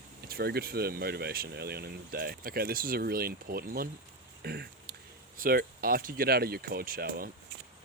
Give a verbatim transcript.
It's very good for motivation early on in the day. Okay, this is a really important one. So after you get out of your cold shower,